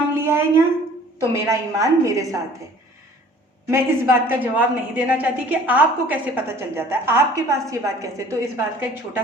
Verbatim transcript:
मांग लिया है यहाँ, तो मेरा ईमान मेरे साथ है। मैं इस बात का जवाब नहीं देना चाहती कि आपको कैसे पता चल जाता है, आपके पास ये बात कैसे, तो इस बात का एक छोटा